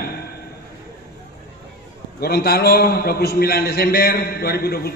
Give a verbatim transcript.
Gorontalo dua puluh sembilan Desember dua ribu dua puluh tiga.